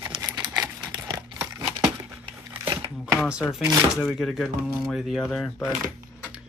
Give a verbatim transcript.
We'll cross our fingers that we get a good one one way or the other, but